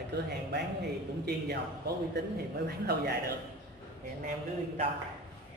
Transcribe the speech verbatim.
Cửa hàng bán thì cũng chuyên dòng, có uy tín thì mới bán lâu dài được, thì anh em cứ yên tâm.